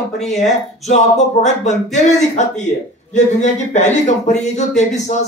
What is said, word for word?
Company है जो आपको प्रोडक्ट बनते हुए दिखाती है। ये दुनिया की पहली कंपनी है जो तेईस साल